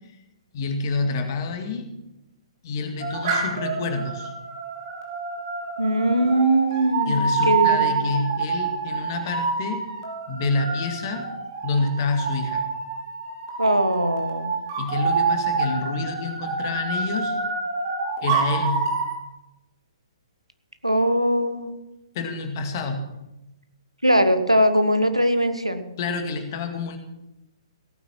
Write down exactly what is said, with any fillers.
y él quedó atrapado ahí y él ve todos sus recuerdos. Mm, y resulta qué... de que él en una parte ve la pieza donde estaba su hija. Oh. ¿Y qué es lo que pasa? Que el ruido que encontraban ellos era él. Oh. Pero en el pasado. Claro, estaba como en otra dimensión. Claro que él estaba como